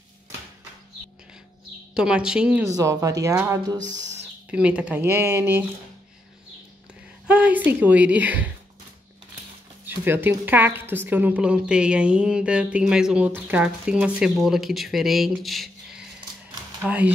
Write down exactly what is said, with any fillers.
Tomatinhos, ó, variados. Pimenta cayenne. Ai, senhor. Deixa eu ver, eu tenho cactos que eu não plantei ainda. Tem mais um outro cacto. Tem uma cebola aqui diferente. Ai,